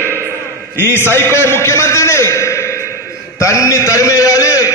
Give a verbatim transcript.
ఈ సైకో ముఖ్యమంత్రిని తన్ని తరిమేయాలి.